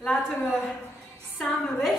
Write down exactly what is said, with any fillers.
Laten we samen weg.